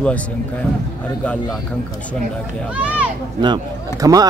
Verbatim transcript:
zuwa sayan kayan har ga Allah kan kasuwan da aka yi a baya. Na'am. Kama